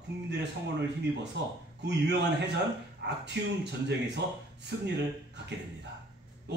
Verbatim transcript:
국민들의 성원을 힘입어서 그 유명한 해전 악티움 전쟁에서 승리를 갖게 됩니다.